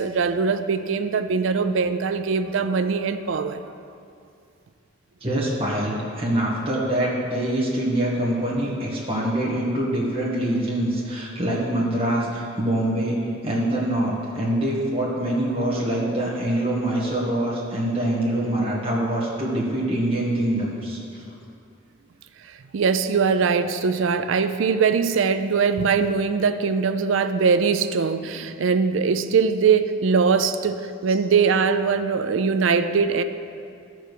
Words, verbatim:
Randoras became the winner of Bengal, gave the money and power. Yes, Payal. And after that, the East India Company expanded into different regions like Madras, Bombay, and the North. And they fought many wars like the Anglo-Mysore Wars and the Anglo-Maratha Wars to defeat Indian kingdoms. Yes, you are right, Tushar. I feel very sad when by knowing the kingdoms were very strong and still they lost when they are one united